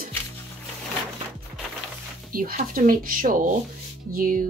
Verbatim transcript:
you have to make sure you